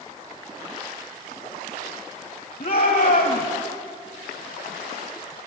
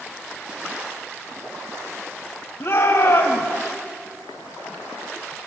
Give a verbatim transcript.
(no speech)